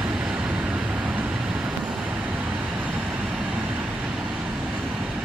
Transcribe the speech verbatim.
(no speech)